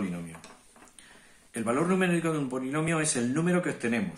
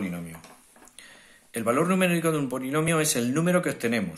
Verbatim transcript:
polinomio. El valor numérico de un polinomio es el número que obtenemos